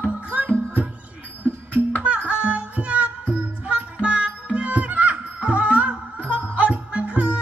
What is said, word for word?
ขึ้นมาเอ่ยยักชักปากยืนอ๋อคงอดมาคืน